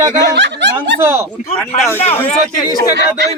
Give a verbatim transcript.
টাকা মাংস, দুশো তিরিশ টাকা দই।